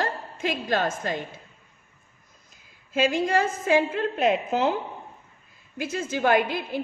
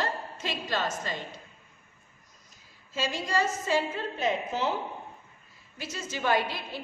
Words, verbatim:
thick glass slide, having a central platform which is divided into